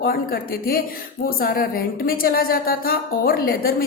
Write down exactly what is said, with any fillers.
earn करते थे वो सारा रेंट में चला जाता था और लेदर में